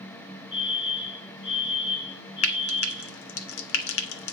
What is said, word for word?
(no speech)